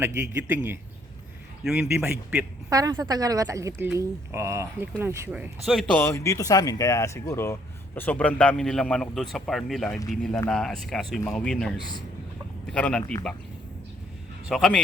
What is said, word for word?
nagigiting eh. Yung hindi mahigpit. Parang sa Tagalog ata gitling. Oo. Hindi ko lang sure. So ito, dito sa amin, kaya siguro, so sobrang dami nilang manok doon sa farm nila, hindi nila naasikaso yung mga winners. Nagkaroon ng tibak. So kami,